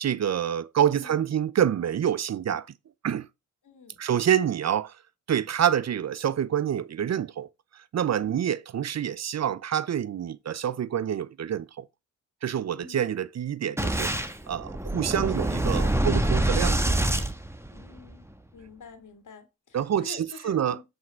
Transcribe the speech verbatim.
这个高级餐厅更没有性价比。嗯。首先你要对他的这个消费观念有一个认同，那么你也同时也希望他对你的消费观念有一个认同。这是我的建议的第一点，就是，呃，互相有一个沟通的量。明白明白，然后其就是次呢